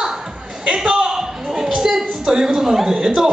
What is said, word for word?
えと季節ということなので、えと